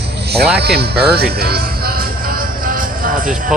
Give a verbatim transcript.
Black and burgundy. I'll just post